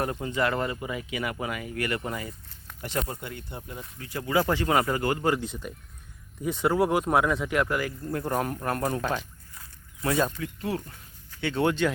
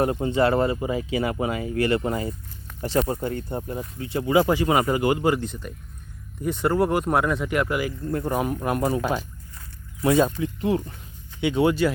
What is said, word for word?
वालं पण जाडवालं पण आहे, केना पण आहे, वेलं पण आहेत. अशा प्रकारे इथं आपल्याला तुरीच्या बुडापाशी पण आपल्याला गवत बरं दिसत आहे. तर हे सर्व गवत मारण्यासाठी आपल्याला एक एक राम रामबाण उपाय म्हणजे आपली तूर हे गवत जे आहे